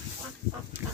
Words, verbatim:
(no speech)